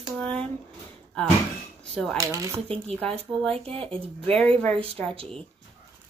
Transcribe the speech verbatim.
slime. Um, so I honestly think you guys will like it. It's very, very stretchy.